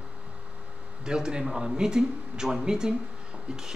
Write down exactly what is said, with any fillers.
deel te nemen aan een meeting, join meeting. Ik